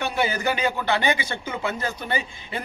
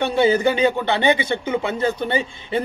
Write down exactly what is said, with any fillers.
ఎదగనీయకుండా అనేక శక్తులు పనిచేస్తున్నాయి.